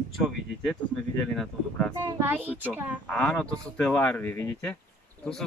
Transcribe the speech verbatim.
Čo vidíte? To sme videli na tom obrázku. To sú čo? Áno, to sú tie larvy, vidíte? Tu sú